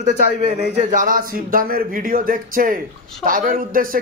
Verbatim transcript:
বলতে চাইবেন এই যে যারা শিবধামের ভিডিও দেখছে তাদের উদ্দেশ্যে